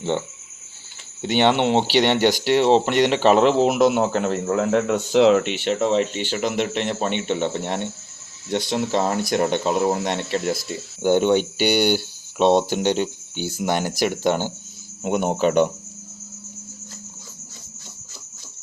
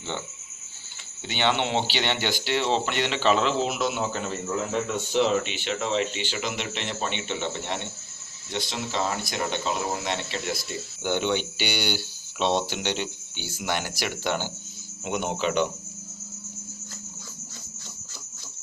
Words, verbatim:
ഇതാ ഇത് ഞാൻ നോക്കിയത്, ഞാൻ ജസ്റ്റ് ഓപ്പൺ ചെയ്തിൻ്റെ കളറ് പോകുന്നുണ്ടോ എന്ന് നോക്കാൻ പറ്റുള്ളൂ. എൻ്റെ ഡ്രസ്സോ ടീഷർട്ടോ വൈറ്റ് ടീഷർട്ടോ എന്ത് ഇട്ട് കഴിഞ്ഞാൽ പണി കിട്ടില്ല. അപ്പോൾ ഞാൻ ജസ്റ്റ് ഒന്ന് കാണിച്ചു തരാം കേട്ടോ. കളർ പോകുന്നത് നനയ്ക്കട്ടെ ജസ്റ്റ്. അതൊരു വൈറ്റ് ക്ലോത്തിൻ്റെ ഒരു പീസ് നനച്ചെടുത്താണ്. നമുക്ക് നോക്കാം കേട്ടോ.